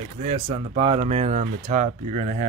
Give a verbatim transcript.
like this on the bottom and on the top. You're gonna have